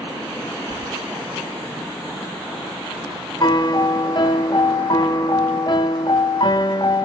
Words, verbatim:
(no speech)